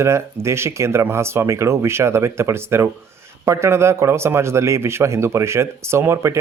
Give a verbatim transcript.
ದೇಶಿಕೇಂದ್ರ ಮಹಾಸ್ವಾಮಿಗಳು ವಿಷಾದ ವ್ಯಕ್ತಪಡಿಸಿದರು. ಪಟ್ಟಣದ ಕೊಡವ ಸಮಾಜದಲ್ಲಿ ವಿಶ್ವ ಹಿಂದೂ ಪರಿಷತ್, ಸೋಮವಾರಪೇಟೆ